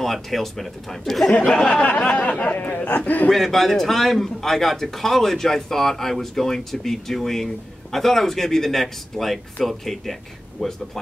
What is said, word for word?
a lot of Tailspin at the time too. When, by the time I got to college, I thought I was going to be doing, I thought I was going to be the next, like, Philip K. Dick was the plan.